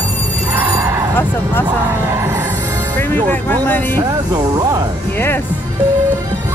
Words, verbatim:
Awesome, awesome. Bring me Your back my money. Has arrived. Yes.